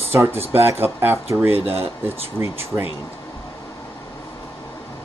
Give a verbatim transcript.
start this back up after it uh, it's retrained.